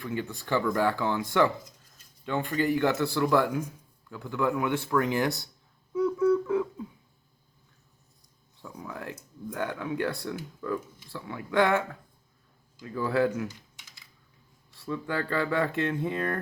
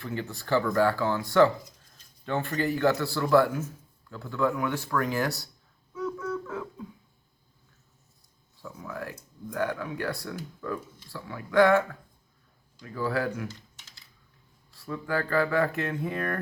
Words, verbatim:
if we can get this cover back on. So, don't forget you got this little button. You'll put the button where the spring is. Boop, boop, boop. Something like that, I'm guessing. Boop. Something like that. We go ahead and slip that guy back in here.